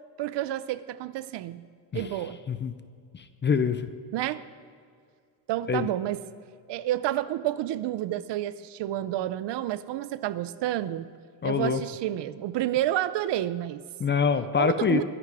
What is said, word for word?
porque eu já sei o que tá acontecendo. De boa. Beleza. Né? Então tá é. bom, mas eu tava com um pouco de dúvida se eu ia assistir o Andor ou não, mas como você tá gostando, eu oh, vou assistir mesmo. O primeiro eu adorei, mas... Não, para com isso.